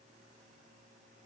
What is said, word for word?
(no speech)